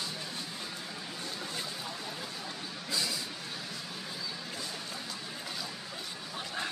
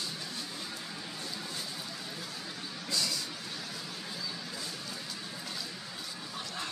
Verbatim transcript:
(no speech)